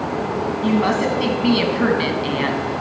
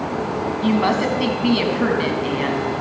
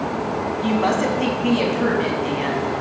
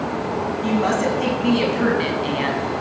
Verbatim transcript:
You mustn't think me impertinent, Anne.